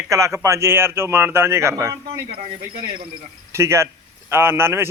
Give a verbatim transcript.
ਇੱਕ ਲੱਖ ਪੰਜ ਹਜ਼ਾਰ ਚੋਂ ਮਾਨਦਾਨ ਜੇ ਕਰ ਦਾਂਗੇ। ਮਾਨਦਾਨ ਹੀ ਕਰਾਂਗੇ ਬਈ ਘਰੇ ਬੰਦੇ ਦਾ। ਠੀਕ ਹੈ। ਨਾਨਵੇਂ